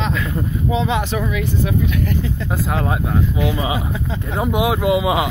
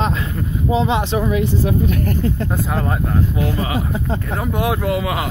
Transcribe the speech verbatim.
Walmart some races every day. That's how I like that. Walmart. Get on board, Walmart.